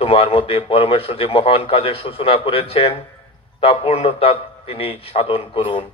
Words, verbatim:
তোমার মধ্যে পরমেশ্বর যে মহান কাজের সূচনা করেছেন তা পূর্ণতা তিনি সাধন করুন।